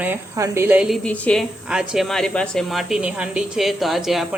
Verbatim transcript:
હાંડી લઈ લીધી છે। આ છે મારી પાસે માટીની હાંડી છે, તો આજે આપણે